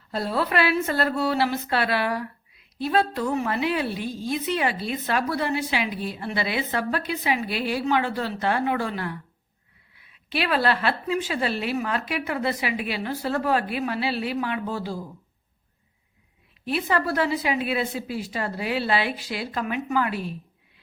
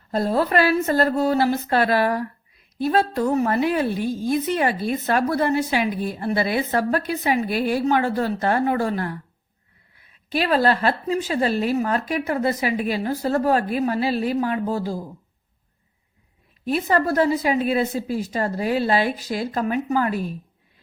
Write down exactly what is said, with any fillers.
Hello friends, ಎಲ್ಲರಿಗೂ ನಮಸ್ಕಾರ. ಇವತ್ತು ಮನೆಯಲ್ಲಿ ಈಸಿಯಾಗಿ ಸಾಬುದಾನೆ ಸ್ಯಾಂಡ್ಗೆ ಅಂದರೆ ಸಬ್ಬಕ್ಕಿ ಸ್ಯಾಂಡ್ಗೆ ಹೇಗೆ ಮಾಡೋದು ಅಂತ ನೋಡೋಣ. ಕೇವಲ ಹತ್ತು ನಿಮಿಷದಲ್ಲಿ ಮಾರ್ಕೆಟ್ ತರದ ಸ್ಯಾಂಡ್ಗೆಯನ್ನು ಸುಲಭವಾಗಿ ಮನೆಯಲ್ಲಿ ಮಾಡಬಹುದು. ಈ ಸಾಬುದಾನೆ ಸ್ಯಾಂಡ್ಗೆ ರೆಸಿಪಿ ಇಷ್ಟ ಆದರೆ ಲೈಕ್, ಶೇರ್, ಕಮೆಂಟ್ ಮಾಡಿ.